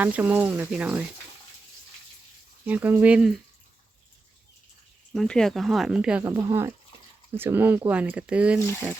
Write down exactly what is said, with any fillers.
สามชั่วโมงนะพี่น้องเลยยังกังเว้นบางเทื่อก็หอดบางเทื่อก็บ่หอดบางชั่วโมงกว่านี่ก็ตื่นจาก